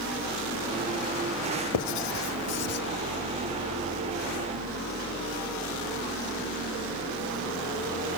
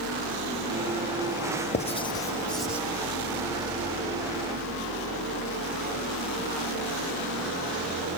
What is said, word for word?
(no speech)